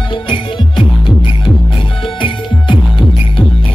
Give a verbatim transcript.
(no speech)